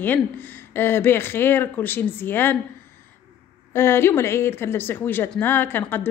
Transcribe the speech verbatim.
بخير كلشي مزيان. اليوم العيد كنلبسوا حويجاتنا كنقدوا